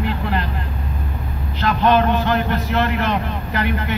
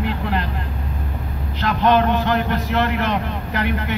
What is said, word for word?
می‌کنند. شب‌ها روزهای بسیاری را در این